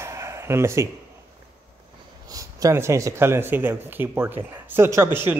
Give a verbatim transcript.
Let me see. I'm trying to change the color and see if that we can keep working. Still troubleshooting.